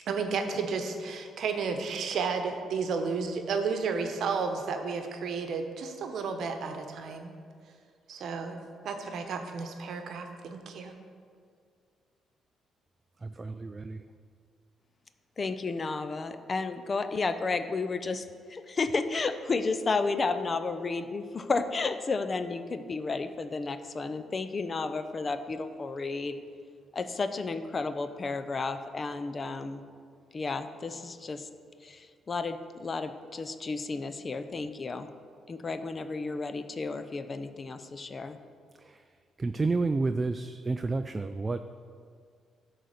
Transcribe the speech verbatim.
And we get to just kind of shed these illus illusory selves that we have created just a little bit at a time. So that's what I got from this paragraph. Thank you. I'm finally ready. Thank you, Nava. And go, yeah, Greg, we were just, we just thought we'd have Nava read before, so then you could be ready for the next one. And thank you, Nava, for that beautiful read. It's such an incredible paragraph. And um, yeah, this is just a lot of, lot of just juiciness here. Thank you. And Greg, whenever you're ready to, or if you have anything else to share. Continuing with this introduction of what